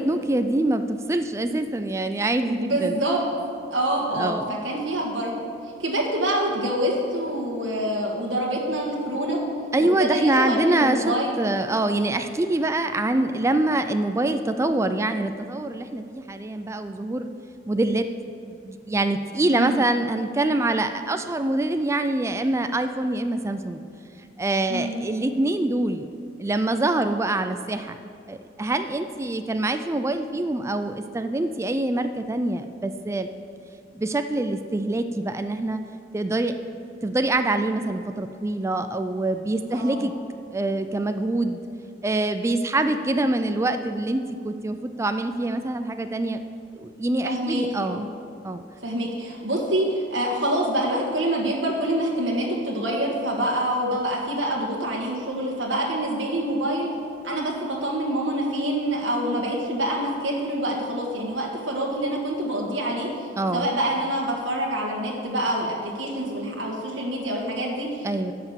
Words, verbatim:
نوكيا دي ما بتفصلش أساسًا يعني عادي جدًا. بالضبط، آه، آه، آه. فكان فيها برضه. كبرت بقى واتجوزت و وضربتنا الكورونا أيوه، ده وابتدى إحنا يظهر عندنا شوط الموبايل آه، يعني احكِ لي بقى عن لمّا الموبايل تطوّر يعني للتطوّر اللي إحنا فيه حاليًا بقى وظهور موديلات يعني تقيلة مثلًا هنتكلم على أشهر موديل يعني يا إما أيفون يا إما سامسونج. آآ إمم. الاتنين دول لمّا ظهروا بقى على الساحة، أ هل أنتِ كان معاكِ موبايل فيهم أو استخدمتِ أي ماركة تانية بس بشكل الاستهلاكي بقى إن إحنا تقدري تفضلي قاعدة عليه مثلًا فترة طويلة أو بيستهلكِك آه. آآ كمجهود، آآ بيسحبِك كده من الوقت اللي أنتِ كنتِ المفروض تعملي فيها مثلًا حاجة تانية، يعني احكي لي فاهماكِ. آه، آه. فاهماكِ. بُصّي، آآ خلاص بقى الواحد كل ما بيكبر كل ما اهتماماته بتتغيّر، فبقى وبقى في بقى ضغوط عليه وشغل، فبقى بالنسبة لي الموبايل أنا بس باطمن ماما أنا فين، أو ما بقيتش بقى ماسكاه طول الوقت خلاص، يعني وقت فراغي اللي أنا كنت باقضيه عليه، سواء آه. بقى إن أنا باتفرّج على النت بقى والapplications والح أو السوشيال ميديا والحاجات دي أيوه.